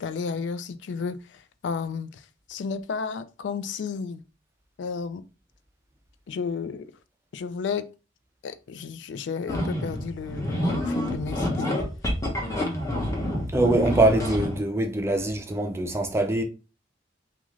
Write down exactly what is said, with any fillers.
d'aller ailleurs si tu veux. Euh, ce n'est pas comme si euh, je, je voulais... J'ai un peu perdu le, le mot, je de mes idées. Euh, ouais, on parlait de, de, ouais, de l'Asie, justement, de s'installer